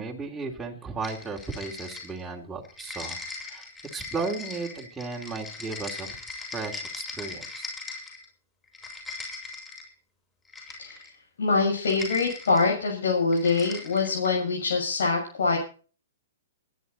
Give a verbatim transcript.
maybe even quieter places beyond what we saw. Exploring it again might give us a fresh experience. My favorite part of the whole day was when we just sat quiet